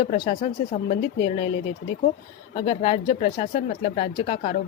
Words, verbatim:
प्रशासन से संबंधित निर्णय ले देते। देखो, अगर राज्य प्रशासन मतलब राज्य का कारोबार